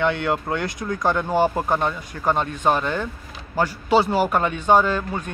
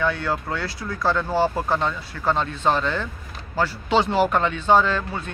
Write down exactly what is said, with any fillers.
ai Ploieștiului, care nu au apă canal și canalizare. Toți nu au canalizare, mulți